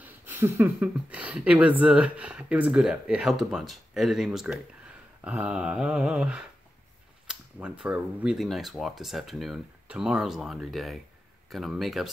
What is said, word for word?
it was a, it was a good app. It helped a bunch. Editing was great. Uh, went for a really nice walk this afternoon. Tomorrow's laundry day. Gonna make up